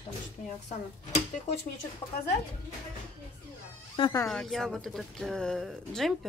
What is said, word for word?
Потому что мне Оксана... Ты хочешь мне что-то показать? Я вот этот э, джемпер